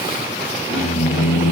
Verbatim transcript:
(no speech)